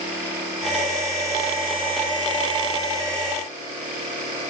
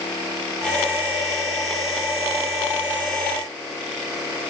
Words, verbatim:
(no speech)